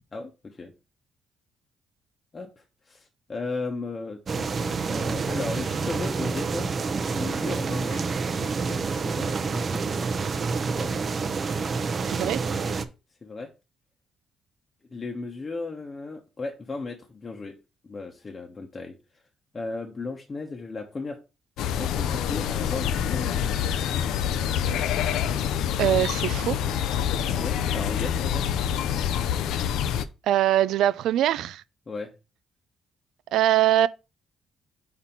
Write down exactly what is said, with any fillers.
Ah ouais? Ok. Hop. Euh, alors, les pistolets de défense. C'est vrai? C'est vrai. Les mesures, euh, ouais, vingt mètres, bien joué. Bah, c'est la bonne taille. Euh, Blanche-Neige, la première rencontrée à avoir une maison. Euh, c'est faux. Ouais, alors, yes, Euh, de la première? ouais. Euh,